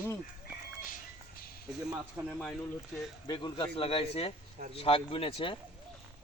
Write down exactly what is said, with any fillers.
এই যে মাঝখানে মাইনুল হচ্ছে বেগুন গাছ লাগাইছে, শাক বুনেছে।